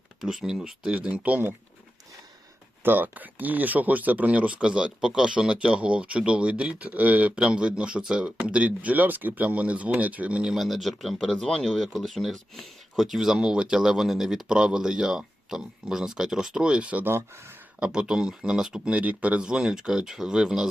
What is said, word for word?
плюс-мінус тиждень тому. Так, і що хочеться про нього розказати. Поки що натягував чудовий дріт. Е, прям видно, що це дріт бджолярський. Прям вони дзвонять, мені менеджер прям передзвонював. Я колись у них хотів замовити, але вони не відправили. Я там, можна сказати, розстроївся. Да? А потім на наступний рік передзвонюють, кажуть, ви в нас